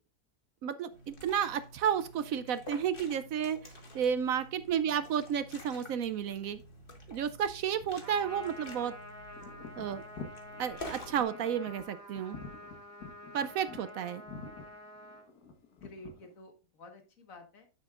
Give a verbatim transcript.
मतलब इतना अच्छा उसको फ़ील करते हैं कि जैसे ए, मार्केट में भी आपको उतने अच्छे समोसे नहीं मिलेंगे। जो उसका शेप होता है वो मतलब बहुत अ अ, अच्छा होता है ये मैं कह सकती हूँ। परफ़ेक्ट होता है। ग्रेट, ये तो बहुत अच्छी बात है।